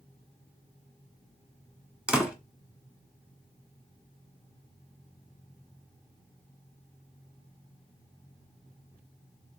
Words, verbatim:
(no speech)